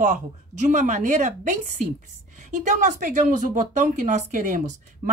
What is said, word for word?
forro de uma maneira bem simples. Então, nós pegamos o botão que nós queremos